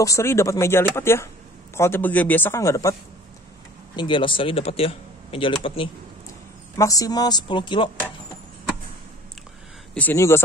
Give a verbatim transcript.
Glossary dapat meja lipat ya. Kalau tipe G biasa kan nggak dapat. Ini Glossary dapat ya meja lipat nih. Maksimal sepuluh kilo. Di sini juga